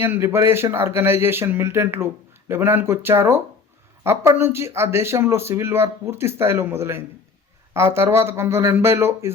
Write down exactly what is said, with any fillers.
Liberation organisation మిలిటెంట్లు లెబనాన్కు వచ్చారో అప్పటి నుంచి ఆ దేశంలో సివిల్ వార్ పూర్తి స్థాయిలో మొదలైంది. ఆ తర్వాత పంతొమ్మిది వందల ఎనభైలో